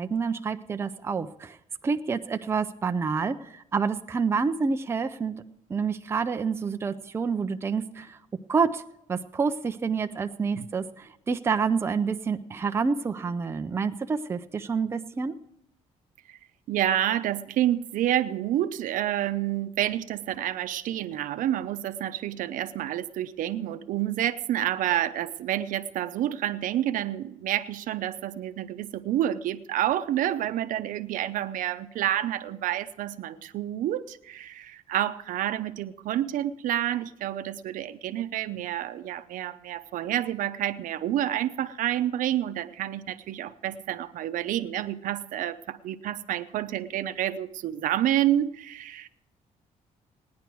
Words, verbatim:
dann schreib dir das auf. Es klingt jetzt etwas banal, aber das kann wahnsinnig helfen, nämlich gerade in so Situationen, wo du denkst, oh Gott, was poste ich denn jetzt als nächstes, dich daran so ein bisschen heranzuhangeln. Meinst du, das hilft dir schon ein bisschen? Ja, das klingt sehr gut, ähm, wenn ich das dann einmal stehen habe. Man muss das natürlich dann erstmal alles durchdenken und umsetzen, aber das, wenn ich jetzt da so dran denke, dann merke ich schon, dass das mir eine gewisse Ruhe gibt auch, ne? Weil man dann irgendwie einfach mehr einen Plan hat und weiß, was man tut. Auch gerade mit dem Contentplan. Ich glaube, das würde generell mehr, ja, mehr, mehr Vorhersehbarkeit, mehr Ruhe einfach reinbringen. Und dann kann ich natürlich auch besser noch mal überlegen, ne, wie passt, äh, wie passt mein Content generell so zusammen.